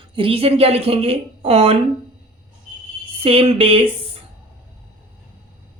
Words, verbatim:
reason क्या लिखेंगे, on same base